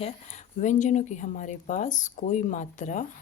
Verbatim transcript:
है। व्यंजनों की हमारे पास कोई मात्रा